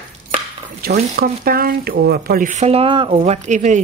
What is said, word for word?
joint compound or a polyfiller or whatever